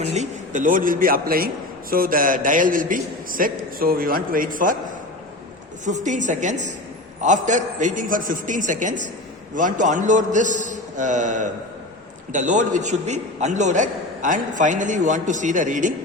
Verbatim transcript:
only the load will be applying, so the dial will be set. So we want to wait for fifteen seconds. After waiting for fifteen seconds, we want to unload this uh, the load which should be unloaded, and finally we want to see the reading.